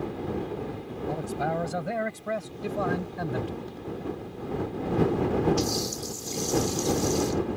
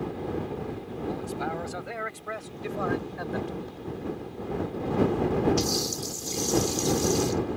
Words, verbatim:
All its powers are there expressed, defined, and mental.